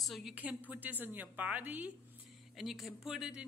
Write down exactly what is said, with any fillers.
So you can put this on your body and you can put it in